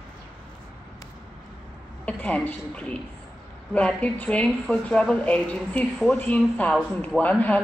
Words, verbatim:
Attention please. Rapid train for travel agency fourteen thousand one hundred